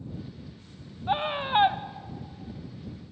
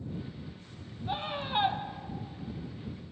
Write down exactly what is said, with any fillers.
(no speech)